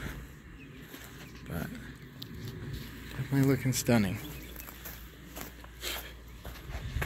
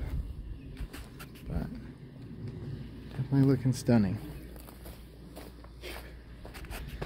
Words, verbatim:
but definitely looking stunning.